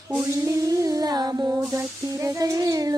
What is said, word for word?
ഉള്ളിൽ ആമോദത്തിരകൾ